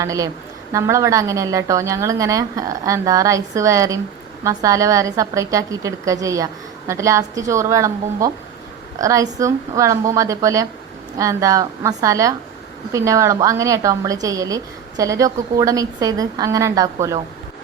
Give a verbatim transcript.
ആണല്ലേ. നമ്മളവിടെ അങ്ങനെയല്ല കേട്ടോ. ഞങ്ങളിങ്ങനെ എന്താ റൈസ് വേറെയും മസാല വേറെ സെപ്പറേറ്റ് ആക്കിയിട്ട് എടുക്കുക ചെയ്യുക. എന്നിട്ട് ലാസ്റ്റ് ചോറ് വിളമ്പുമ്പോൾ റൈസും വിളമ്പും, അതേപോലെ എന്താ മസാല പിന്നെ വിളമ്പും. അങ്ങനെ കേട്ടോ നമ്മൾ ചെയ്യൽ. ചിലരൊക്കെ കൂടെ മിക്സ് ചെയ്ത് അങ്ങനെ ഉണ്ടാക്കുമല്ലോ.